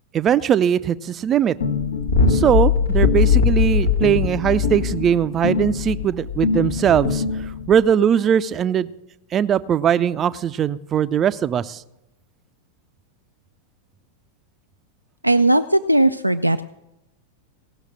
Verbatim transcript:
Eventually, it hits its limit. So, they're basically playing a high stakes game of hide and seek with, with themselves, where the losers ended, end up providing oxygen for the rest of us. I love that they're forget